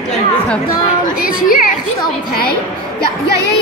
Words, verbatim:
Dan is hier echt stalpartij. Ja, ja, ja.